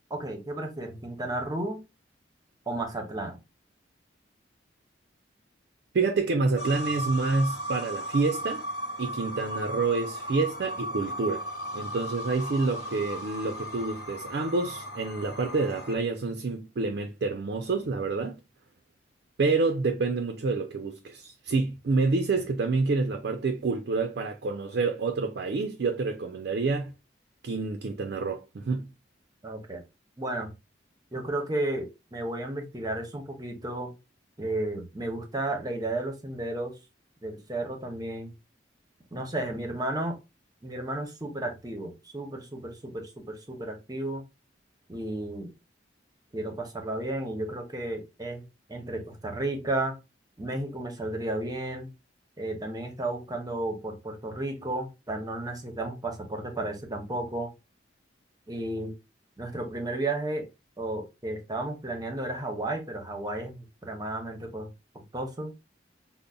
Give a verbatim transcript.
Ok, ¿qué prefieres? ¿Quintana Roo o Mazatlán? Fíjate que Mazatlán es más para la fiesta y Quintana Roo es fiesta y cultura. Entonces ahí sí lo que, lo que tú gustes. Ambos en la parte de la playa son simplemente hermosos, la verdad, pero depende mucho de lo que busques. Si me dices que también quieres la parte cultural para conocer otro país, yo te recomendaría Quin- Quintana Roo. Ujú. Ok. Bueno, yo creo que me voy a investigar eso un poquito. Eh, me gusta la idea de los senderos, del cerro también. No sé, mi hermano, mi hermano es súper activo, súper, súper, súper, súper, súper activo y quiero pasarla bien y yo creo que es entre Costa Rica, México me saldría bien. Eh, también estaba buscando por Puerto Rico, tan- no necesitamos pasaporte para ese tampoco. Y nuestro primer viaje o, que estábamos planeando era Hawái, pero Hawái es extremadamente cos- costoso.